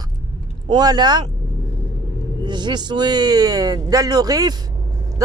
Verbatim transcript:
Voilà, j'y suis dans le Rif.